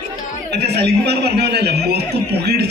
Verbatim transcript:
മറ്റേ സലികുമാർ പറഞ്ഞ പോലെയല്ല മൊത്തം പുകയിടിച്ച്